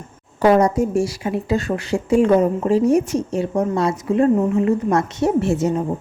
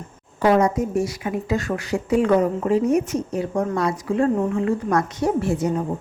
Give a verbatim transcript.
কড়াতে বেশ খানিকটা সর্ষের তেল গরম করে নিয়েছি। এরপর মাছগুলো নুন হলুদ মাখিয়ে ভেজে নেব।